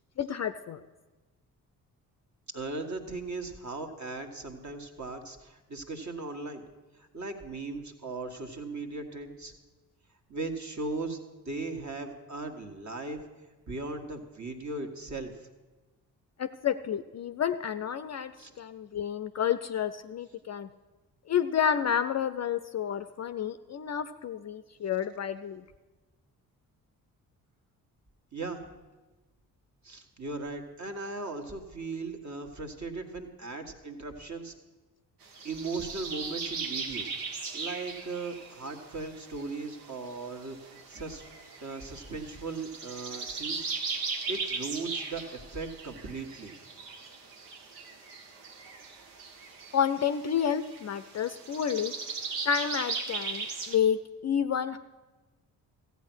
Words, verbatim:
with headphones. Another thing is how ads sometimes sparks discussion online, like memes or social media trends, which shows they have a life beyond the video itself. Exactly, even annoying ads can gain cultural significance if they are memorable so or funny enough to be shared widely. Yeah, you're right. And I also feel uh, frustrated when ads interruptions emotional moments in video, like uh, heartfelt stories or sus- uh, suspenseful uh, scenes. It ruins the effect completely. Content real matters poorly. Time ad can make even